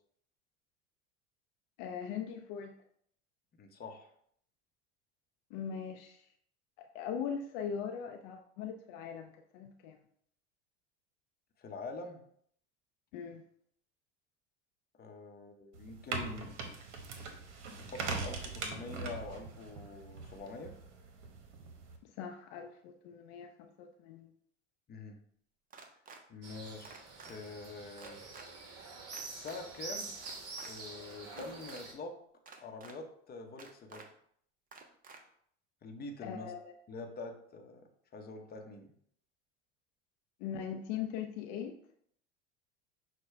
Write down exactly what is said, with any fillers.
آه هنري فورد. صح. ماشي. أول سيارة اتعملت في العالم كانت سنة كام؟ في العالم. مم. آه يمكن فترة ألف وتمنمية أو ألف وسبعمية. صح، ألف وتمنمية وخمسة وتمانين. مم. ماشي. آه، سنة كام آه، تم إطلاق عربيات فولكس فاجن البيتل مثلا، آه اللي هي بتاعت آه، مش عايز أقول بتاعت مين. ألف وتسعمية وتلاتة وتلاتين.